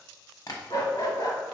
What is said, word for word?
(no speech)